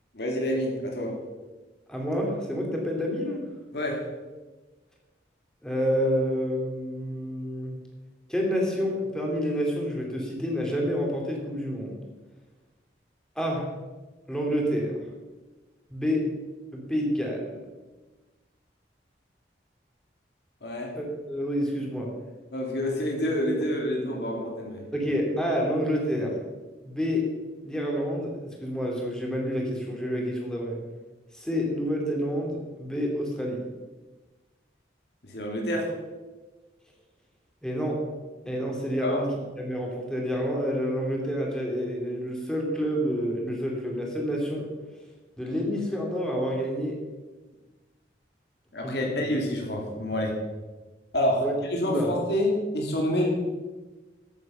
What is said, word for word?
Vas-y, Rémi, à toi. À moi? C'est moi que t'appelles la ville? Ouais. Euh, Quelle nation, parmi les nations que je vais te citer, n'a jamais remporté de Coupe du Monde? A. L'Angleterre. B. Le Pays de Galles. Ouais. Euh, oui, excuse-moi. Non, parce que là, c'est les deux, les deux, les deux, on va avoir des mecs. Ok, A. L'Angleterre. B. L'Irlande. Excuse-moi, j'ai mal lu la question, j'ai lu la question d'après. C. Nouvelle-Zélande. B. Australie. Mais c'est l'Angleterre. Et non, et non, c'est l'Irlande qui a jamais remporté. L'Irlande, euh, l'Angleterre a déjà- est le seul club, euh, le seul club, la seule nation de l'hémisphère nord à avoir gagné une Après, il y a Coupe. l'Italie aussi, je crois. Ouais. Alors, Ouais, quel joueur oula. français est surnommé